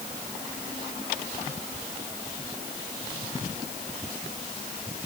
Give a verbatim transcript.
(no speech)